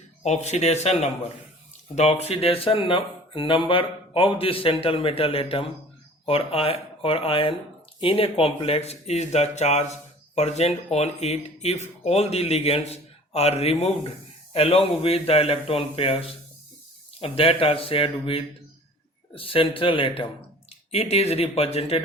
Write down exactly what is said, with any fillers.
oxidation number. The oxidation no number of this central metal atom or, or ion in a complex is the charge present on it if all the ligands are removed along with the electron pairs that are shared with central atom. It is represented